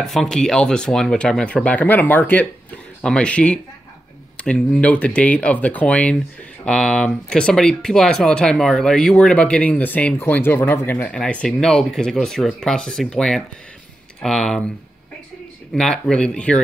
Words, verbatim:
funky Elvis one, which I'm going to throw back. I'm going to mark it on my sheet and note the date of the coin. Um, because somebody, people ask me all the time, are, are you worried about getting the same coins over and over again? And I say no, because it goes through a processing plant. Um, not really here